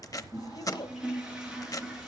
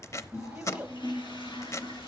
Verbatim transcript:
(no speech)